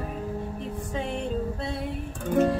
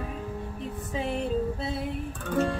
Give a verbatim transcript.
You fade away.